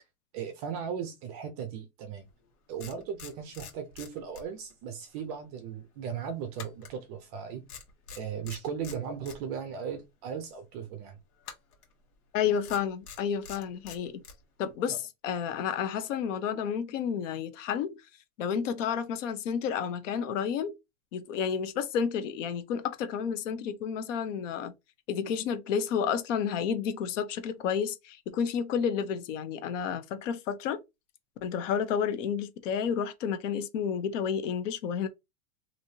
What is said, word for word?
إيه، فانا عاوز الحته دي تمام. وبرضه ما كانش محتاج تويفل او ايلتس، بس في بعض الجامعات بتر- بتطلب فايه. إيه، مش كل الجامعات بتطلب يعني ايلتس او تويفل يعني. ايوه فعلا، ايوه فعلا حقيقي. طب لا. بص، آه انا انا حاسه ان الموضوع ده ممكن يتحل لو انت تعرف مثلا سنتر او مكان قريب، يكو يعني مش بس سنتر، يعني يكون اكتر كمان من سنتر، يكون مثلا آه، educational place هو اصلا هيدي كورسات بشكل كويس، يكون فيه كل الليفلز. يعني انا فاكره في فتره كنت بحاول اطور الانجليش بتاعي، ورحت مكان اسمه جيت اواي انجلش، هو هنا